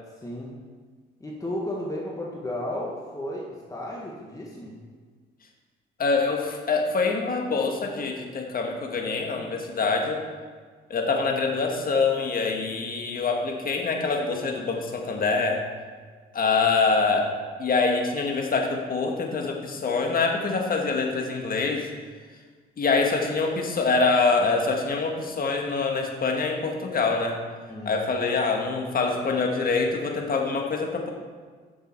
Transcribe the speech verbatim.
Sim. E tu, quando veio para Portugal, foi estágio, tu disse? É, eu, é, foi uma bolsa de, de intercâmbio que eu ganhei na universidade. Eu já estava na graduação e aí eu apliquei naquelas bolsas do Banco Santander. Ah, e aí tinha a Universidade do Porto entre as opções. Na época eu já fazia letras em inglês. E aí só tinha opções, era, só tinha opções no- na Espanha e em Portugal, né? Aí eu Hum. falei, ah, não falo espanhol direito, vou tentar alguma coisa para